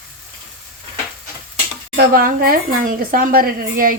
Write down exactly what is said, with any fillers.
இப்போ வாங்க நாங்கள் சாம்பார் ரெடி ஆகி